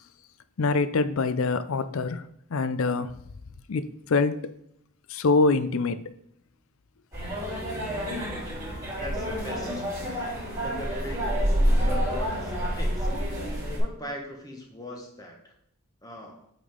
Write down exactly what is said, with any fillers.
narrated by the author, and uh, it felt so intimate. What biographies was that? Uh,